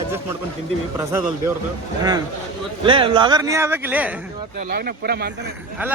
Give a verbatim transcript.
Adjust ಮಾಡ್ಕೊಂಡು ತಿಂತೀವಿ ಪ್ರಸಾದ ಅಲ್ಲಿ ದೇವ್ರದ್ದು. ಲೇ ವ್ಲಾಗರ್ ನೀ ಆಗ್ಬೇಕಿಲ್ಲ ಲಾಗ್ನಾಗ ಪೂರ ಮಾಡ್ತಾನೆ ಅಲ್ಲ.